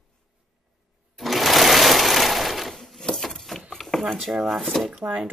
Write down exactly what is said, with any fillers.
You want your elastic lined